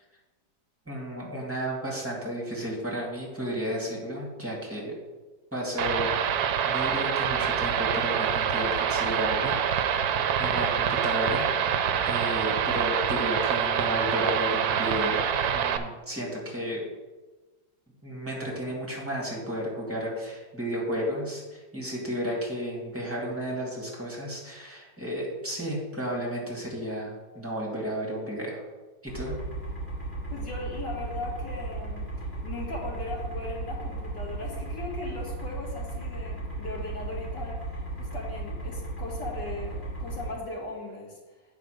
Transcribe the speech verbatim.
Mm, Una bastante difícil para mí, podría decirlo, ya que paso no durante mucho tiempo, pero una cantidad considerable en la computadora, eh, pero diría que no volver a ver un video. Mm, siento que me entretiene mucho más el poder jugar videojuegos y si tuviera que dejar una de las dos cosas, eh, sí, probablemente sería no volver a ver un video. ¿Y tú? Pues yo la verdad que nunca volver a jugar en una computadora. Es que creo que los juegos así de, de ordenador y tal, pues también es cosa de, cosa más de hombres.